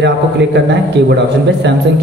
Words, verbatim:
आपको क्लिक करना है कीबोर्ड ऑप्शन पे, सैमसंग